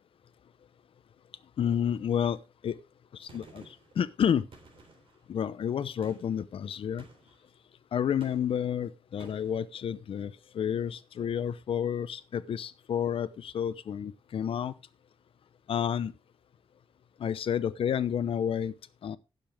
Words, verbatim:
Mm, well, it well, it was dropped on the past year. I remember that I watched the first three or four epi- four episodes when it came out, and I said, okay, I'm gonna wait. Uh,